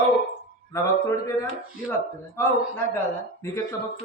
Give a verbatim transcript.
నా భక్తుడు పేరా నీ భక్తుడా నాకు కాదా నీకెట్లా భక్తుడు